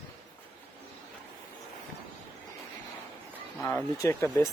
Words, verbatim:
আর নিচে একটা বেস